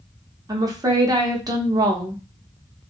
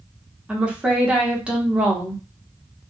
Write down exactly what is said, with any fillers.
I'm afraid I have done wrong."